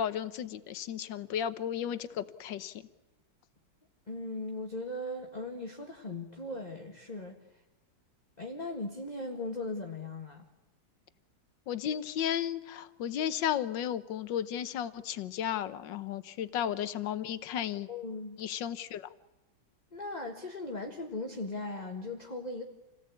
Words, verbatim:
保证自己的心情，不要不因为这个不开心。嗯，我觉得，嗯，你说的很对，是。哎，那你今天工作的怎么样啊？我今天我今天下午没有工作，今天下午请假了，然后去带我的小猫咪看医哦，医生去了。那其实你完全不用请假呀，你就抽个一个